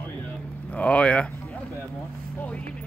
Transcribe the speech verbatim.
Oh, yeah. Oh, yeah. Not a bad one. Oh, even